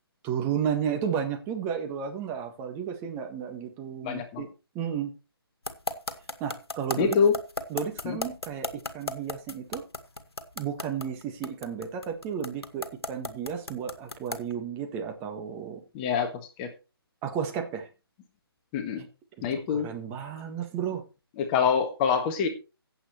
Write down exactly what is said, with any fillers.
Turunannya itu banyak juga itu, aku nggak hafal juga sih, nggak nggak gitu. Banyak nih. Mm-mm. Nah kalau itu Dorit sekarang hmm. kayak ikan hiasnya itu bukan di sisi ikan beta tapi lebih ke ikan hias buat akuarium gitu ya, atau ya aquascape. Aquascape ya. Mm-mm. Nah itu keren banget bro. Eh, kalau kalau aku sih